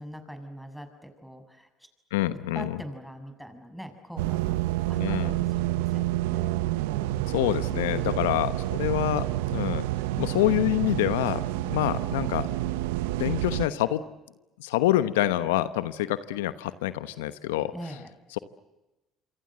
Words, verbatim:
の中に混ざって、こう、ひうんう引っ張ってん。もらうみたいなね、効果もあったかもうん。しれませんよね。そうですね。だから、それは、うん、もうそういう意味では、まあ、なんか、勉強しない、サボサボるみたいなのは、多分性格的には変わってないかもしんないすけど、ええ。そ